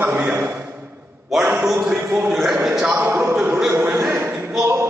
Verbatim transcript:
कर लिया। One two three four जो है ये चारों ग्रुप जो जुड़े हुए हैं इनको